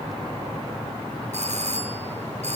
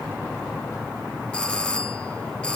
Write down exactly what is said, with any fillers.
(no speech)